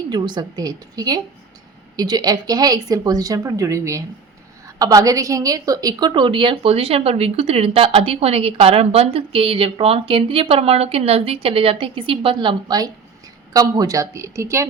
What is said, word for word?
जुड़ सकते हैं। ठीक है, ये जो एफ के है एक्सियल पोजीशन पर जुड़े हुए हैं। अब आगे देखेंगे तो इक्वेटोरियल पोजीशन पर विद्युत ऋणता अधिक होने के कारण बंध के इलेक्ट्रॉन केंद्रीय परमाणु के नजदीक चले जाते हैं, किसी बंध लंबाई कम हो जाती है। ठीक है,